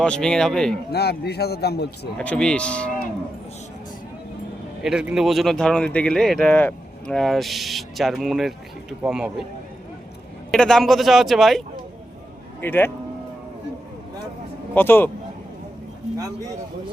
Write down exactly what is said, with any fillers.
দশ ভেঙে হবে না, বিশ হাজার দাম বলছে, একশো বিশ। এটার কিন্তু ওজনের ধারণা দিতে গেলে এটা চার মনের একটু কম হবে। এটা দাম কত চাওয়া হচ্ছে ভাই? এটা কত?